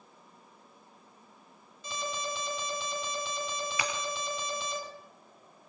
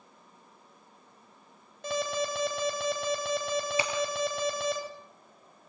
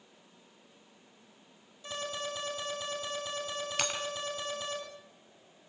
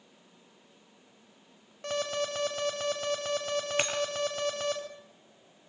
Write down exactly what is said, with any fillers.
(no speech)